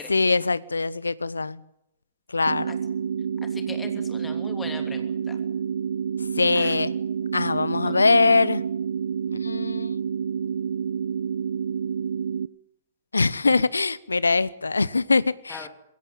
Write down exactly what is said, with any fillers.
Sí, exacto, ya sé qué cosa. Claro. Así, así que esa es una muy buena pregunta. Sí. Ajá, vamos a ver. Mm, Mira esta. A ver.